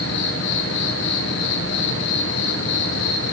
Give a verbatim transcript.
(no speech)